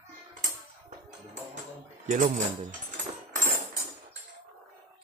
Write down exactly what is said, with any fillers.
Yellow moon.